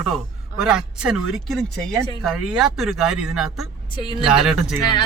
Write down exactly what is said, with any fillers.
കേട്ടോ. ഒരച്ഛൻ ഒരിക്കലും ചെയ്യാൻ കഴിയാത്തൊരു കാര്യം ഇതിനകത്ത് ലാലേട്ടൻ ചെയ്യുന്നു.